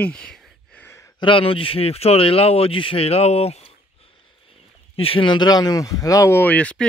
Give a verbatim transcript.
Rano dzisiaj, wczoraj lało, dzisiaj lało. Dzisiaj nad ranem lało, jest pięknie.